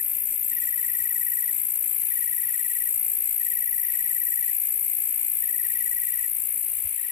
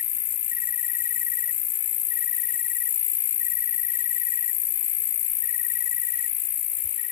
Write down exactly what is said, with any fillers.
(no speech)